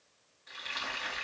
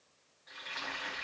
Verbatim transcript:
(no speech)